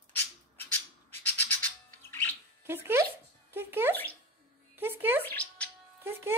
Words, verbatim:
Kiss, kiss, kiss, kiss, kiss, kiss, kiss, kiss.